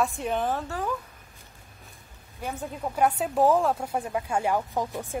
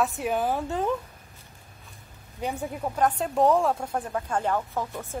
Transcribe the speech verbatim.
Passeando. Viemos aqui comprar cebola para fazer bacalhau, faltou cebola.